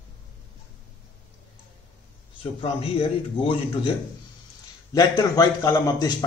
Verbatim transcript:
So from here it goes into the lateral white column of the spine.